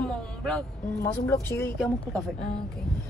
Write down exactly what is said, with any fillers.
Como un blog. Más un blog chido y quedamos por café. Ah, ok.